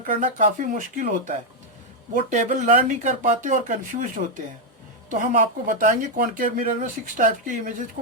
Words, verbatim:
करना काफ़ी मुश्किल होता है, वो टेबल लर्न नहीं कर पाते और कंफ्यूज होते हैं। तो हम आपको बताएंगे कॉनकेव मिरर में सिक्स टाइप्स की इमेजेस को